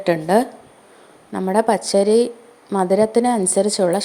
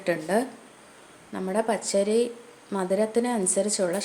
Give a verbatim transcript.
ണ്ട് നമ്മുടെ പച്ചരി മധുരത്തിന് അനുസരിച്ചുള്ള